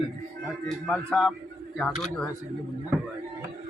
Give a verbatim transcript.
इकबाल साहब के हाथों जो है सिंधी बुनियाद हुआ है।